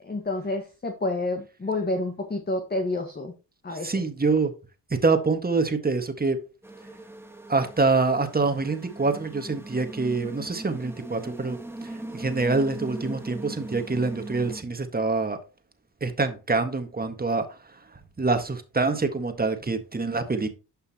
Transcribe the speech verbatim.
entonces se puede volver un poquito tedioso a veces. Sí, yo estaba a punto de decirte eso, que hasta, hasta dos mil veinticuatro yo sentía que, no sé si dos mil veinticuatro, pero en general en estos últimos tiempos sentía que la industria del cine se estaba estancando en cuanto a la sustancia como tal que tienen las películas